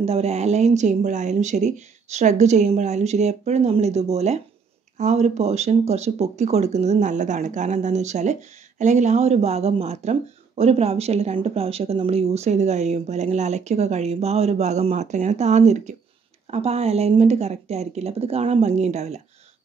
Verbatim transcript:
എന്താ പറയുക അലൈൻ ചെയ്യുമ്പോഴായാലും ശരി, ഷ്രഗ് ചെയ്യുമ്പോഴായാലും ശരി, എപ്പോഴും നമ്മൾ ഇതുപോലെ ആ ഒരു പോർഷൻ കുറച്ച് പൊക്കി കൊടുക്കുന്നത് നല്ലതാണ്. കാരണം എന്താണെന്ന് വെച്ചാൽ അല്ലെങ്കിൽ ആ ഒരു ഭാഗം മാത്രം ഒരു പ്രാവശ്യം അല്ലെങ്കിൽ രണ്ട് പ്രാവശ്യമൊക്കെ നമ്മൾ യൂസ് ചെയ്ത് കഴിയുമ്പോൾ അല്ലെങ്കിൽ അലക്കൊക്കെ കഴിയുമ്പോൾ ആ ഒരു ഭാഗം മാത്രം ഇങ്ങനെ താന്നിരിക്കും. അപ്പോൾ ആ അലൈൻമെൻറ്റ് കറക്റ്റ് ആയിരിക്കില്ല, അപ്പോൾ ഇത് കാണാൻ ഭംഗിയുണ്ടാവില്ല.